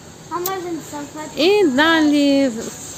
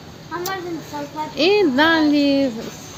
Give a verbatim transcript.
І далі